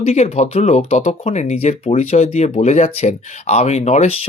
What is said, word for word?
দিকের ভদ্রলোক ততক্ষণে নিজের পরিচয় দিয়ে বলে যাচ্ছেন, আমি নরেশ